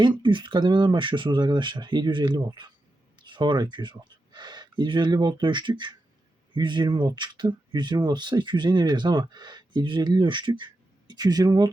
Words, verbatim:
En üst kademeden başlıyorsunuz arkadaşlar. yedi yüz elli volt. Sonra iki yüz volt. yedi yüz elli voltla ölçtük. yüz yirmi volt çıktı. yüz yirmi volt ise iki yüz elli veririz ama yedi yüz elli ile ölçtük. iki yüz yirmi volt